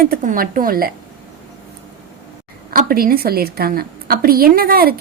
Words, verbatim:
மட்டும் இல்ல அப்படின்னு சொல்லியிருக்காங்க. அப்படி என்னதான் இருக்கு